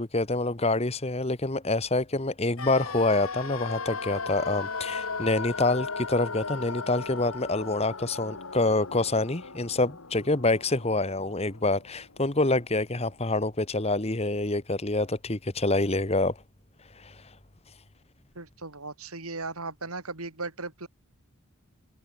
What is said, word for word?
वो कहते हैं मतलब गाड़ी से है, लेकिन मैं ऐसा है कि मैं एक बार हो आया था, मैं वहाँ तक गया था, अ, नैनीताल की तरफ गया था। नैनीताल के बाद मैं अल्मोड़ा, कसौन क- कौसानी, इन सब जगह बाइक से हो आया हूँ एक बार। तो उनको लग गया कि हाँ पहाड़ों पे चला ली है, ये कर लिया तो ठीक है चला ही लेगा अब। फिर तो बहुत सही है यार। हाँ पे ना कभी एक बार ट्रिप